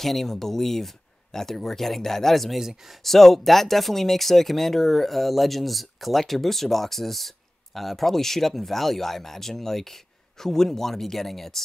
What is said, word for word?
can't even believe that we're getting that. That is amazing. So that definitely makes uh, Commander uh, Legends collector booster boxes uh, probably shoot up in value, I imagine. Like, who wouldn't want to be getting it?